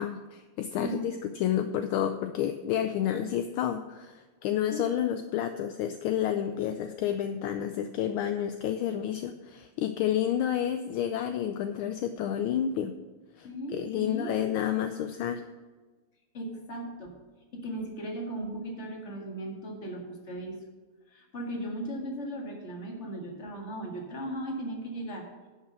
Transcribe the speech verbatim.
estar discutiendo por todo, porque de, al final sí es todo, que no es solo los platos, es que la limpieza, es que hay ventanas, es que hay baño, es que hay servicio, y qué lindo es llegar y encontrarse todo limpio, uh-huh. Qué lindo es nada más usar. Exacto, y que ni siquiera haya como un poquito de reconocimiento de lo que usted hizo, porque yo muchas veces lo reclamé cuando yo trabajaba, yo trabajaba y tenía que llegar